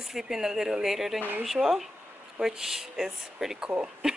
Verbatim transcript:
Sleeping a little later than usual, which is pretty cool.